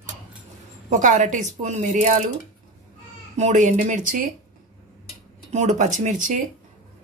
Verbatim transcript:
ఒక అర tea spoon మిరియాలు, మూడు ఎండుమిర్చి, మూడు పచ్చిమిర్చి,